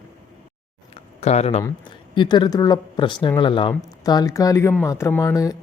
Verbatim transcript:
കാരണം ഇത്തരത്തിലുള്ള പ്രശ്നങ്ങളെല്ലാം താൽക്കാലികം മാത്രമാണ്